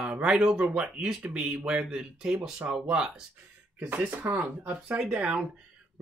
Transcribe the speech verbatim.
uh, right over what used to be where the table saw was. Because this hung upside down